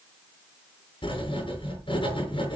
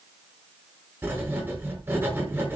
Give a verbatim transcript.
(no speech)